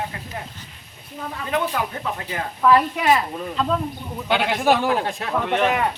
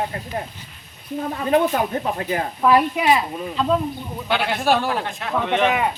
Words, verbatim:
Ini aku salve Pak aja. Paisa. Abang pada kasih tahu dulu.